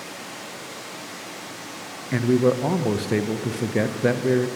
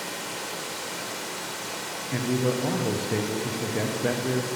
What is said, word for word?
And we were almost able to forget that we're